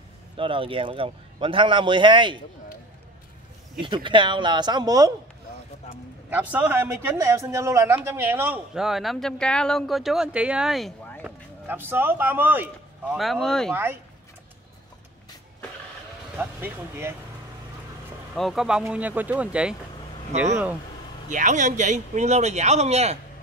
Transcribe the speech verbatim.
Đó đòn vàng nữa không? Bình thân là mười hai. Đúng rồi. Chiều cao là sáu mươi bốn. Cặp số hai mươi chín em xin giao lưu là năm trăm ngàn luôn. Rồi năm trăm k luôn cô chú anh chị ơi. Cặp số ba mươi. Hồi ba mươi. Hết biết con chị ơi. Ồ có bông luôn nha cô chú anh chị. Dữ luôn. Dảo nha anh chị. Nguyên lô là dảo không nha.